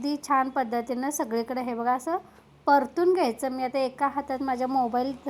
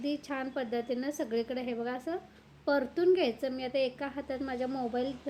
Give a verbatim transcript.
अगदी छान पद्धतीनं सगळीकडे हे बघा असं परतून घ्यायचं. मी आता एका हातात माझ्या मोबाईल